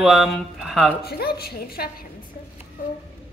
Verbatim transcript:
One part. Should I change that pencil?